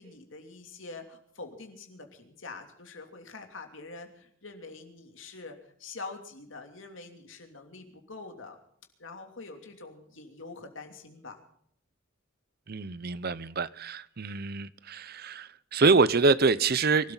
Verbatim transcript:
你的一些否定性的评价，就是会害怕别人认为你是消极的，认为你是能力不够的，然后会有这种隐忧和担心吧。嗯，明白明白。嗯，所以我觉得对，其实